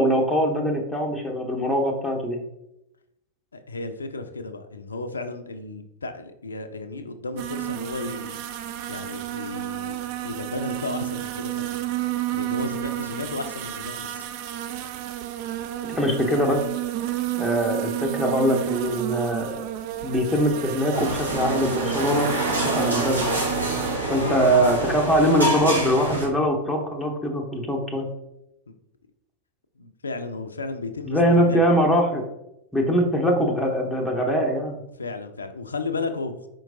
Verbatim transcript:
ولو قوى البدني بتاعه مش هيبقى بالمراوغه بتاعته دي. هي الفكره في كده بقى، ان هو فعلا البتاع ي- يميل قدامه فرصه ان هو ي- يعني ي- يبقى البدني بتاعه احسن شويه، لان هو كمان امكانياته احسن من زمان. مش في كده بس، آه الفكره بقول لك ان آه، بيتم استهلاكه بشكل عام لبرشلونه بشكل ممتاز. فانت تخاف عليه من الاصابات، بالواحد زي ده لو اتصاب خلاص كده كل سنه وأنت طيب. فعلا هو فعلا بيتم زي ناس استهلاكه. ياما راحت، بيتم استهلاكه بغ- بغباء يعني. فعلا فعلا، وخلي بالك هو